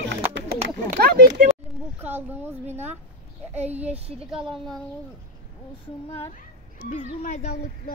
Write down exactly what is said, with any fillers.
Ha bitti. Bu kaldığımız bina, yeşillik alanlarımız, şunlar. Biz bu mezarlıkla